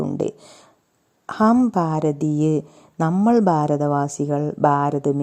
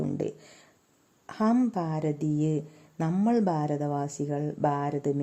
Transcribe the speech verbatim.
ഉണ്ട്. ഹം ഭാരതീയ, നമ്മൾ ഭാരതവാസികൾ, ഭാരത്